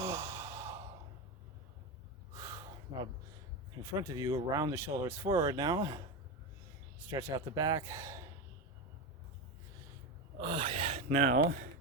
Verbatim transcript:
Now, in front of you, round the shoulders forward now. Stretch out the back. Oh, yeah. Now,